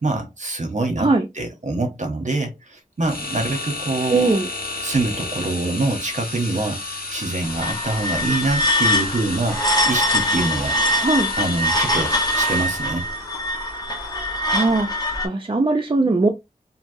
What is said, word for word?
まあ、すごいなっはい。て思ったので、まあ、なるべくこおう、お。住むところの近くには自然があった方がいいなっていう風な意識っていうのは、はい。あの、結構してますね。ああ、私あんまりその、も